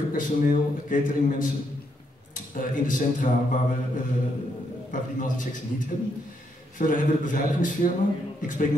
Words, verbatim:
personeel, cateringmensen uh, in de centra waar we, uh, waar we die multichecks niet hebben. Verder hebben we de beveiligingsfirma. Ik spreek